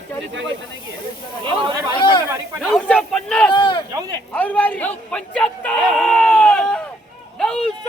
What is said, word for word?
नऊशे पन्नास पंच्याहत्तर